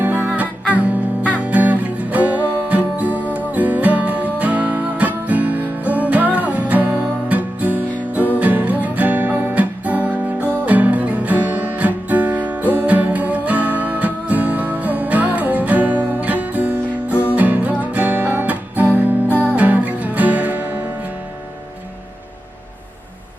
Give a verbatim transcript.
(no speech)